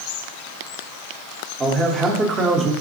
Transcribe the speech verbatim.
I'll have half a crown's